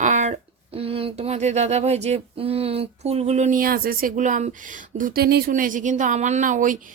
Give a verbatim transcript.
আর তোমাদের দাদাভাই যে ফুলগুলো নিয়ে আসে সেগুলো আমি ধুতে নেই শুনেছি, কিন্তু আমার না ওই